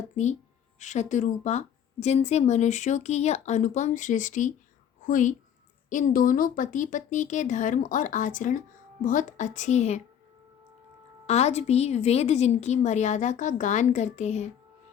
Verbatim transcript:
पत्नी शतरूपा, जिनसे मनुष्यों की यह अनुपम सृष्टि हुई, इन दोनों पति पत्नी के धर्म और आचरण बहुत अच्छे हैं। आज भी वेद जिनकी मर्यादा का गान करते हैं।